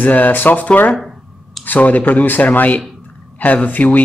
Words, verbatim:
The software, so the producer might have a few weeks